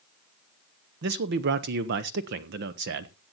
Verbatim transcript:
This will be brought to you by Stickling, the note said.